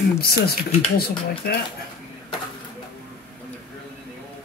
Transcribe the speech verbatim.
I'm obsessed with compulsive like that.